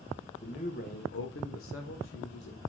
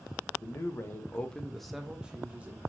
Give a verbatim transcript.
The new reign opened with several changes in